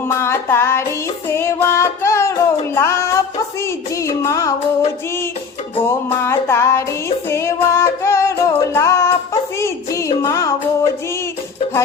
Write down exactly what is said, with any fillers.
માં તારી સેવા કરો લાપસીજી માવોજી, ગોમાં તારી સેવા કરો લાપસીજી માવોજી।